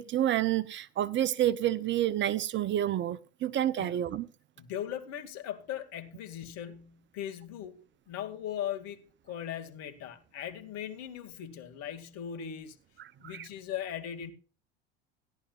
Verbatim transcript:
you, and obviously it will be nice to hear more. You can carry on. Developments after acquisition, Facebook, now uh, we call as Meta, added many new features like stories, which is uh, added it